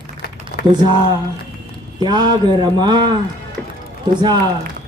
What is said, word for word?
तुझा त्याग रमा, तुझा